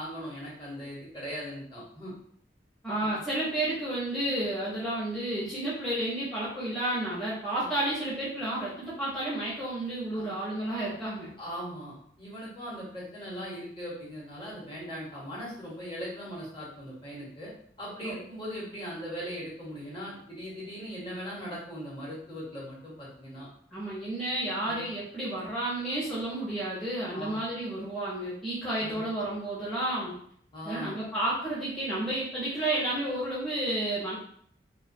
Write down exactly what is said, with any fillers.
வாங்கணும். எனக்கு அந்த இது கிடையாதுன்ட்டான். ஆ சில பேருக்கு வந்து அதெல்லாம் வந்து சின்ன பிள்ளையிலேருந்தே பழக்கம் இல்லாதனால, பார்த்தாலே சில பேருக்குலாம் ரத்தத்த பார்த்தாலே மயக்கம் வந்து விழுற ஆளுங்கலாம் இருக்காங்க. ஆமா. இவனுக்கும் அந்த பிரச்சனைலாம் இருக்கு அப்படிங்கிறதுனால, அது வேண்டான்ட்டான். மனசு ரொம்ப இளகுன மனசா இருக்கும் அந்த பையனுக்கு. அப்படி ஓ! இருக்கும்போது எப்படி அந்த வேலைய எடுக்க முடியும்னா, திடீர் திடீர்னு என்ன வேணா நடக்கும் இந்த மருத்துவத்தில மட்டும் பார்த்தீங்கன்னா. ஆமா. என்ன, யாரு, எப்படி வர்றாங்கன்னே சொல்ல முடியாது. அந்த ஆ. மாதிரி வருவாங்க. தீக்காயத்தோட வரும்போதெல்லாம், அ ஆ. நம்ம பார்க்குறதுக்கே நம்ம இப்போதைக்குலாம் எல்லாமே ஓரளவு மன்